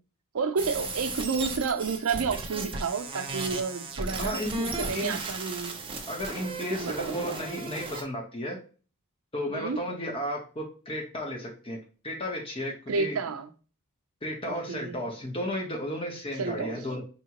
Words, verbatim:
और कुछ एक दूसरा दूसरा भी ऑप्शन दिखाओ ताकि थोड़ा हाँ आसान हो। अगर इन केस अगर वो नहीं नहीं पसंद आती है तो मैं बताऊंगा कि आप क्रेटा ले सकती हैं। क्रेटा भी अच्छी है क्योंकि क्रेटा क्रेटा और सेल्टॉस दोनों ही दोनों ही सेम गाड़ी है दोनों।